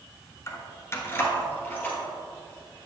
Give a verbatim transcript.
(no speech)